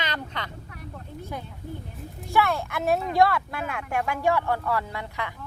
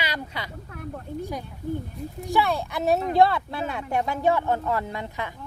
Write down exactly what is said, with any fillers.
ฟาร์มค่ะใช่ค่ะใช่อันนั้นยอดมันอ่ะแต่มันยอดอ่อนๆมันค่ะ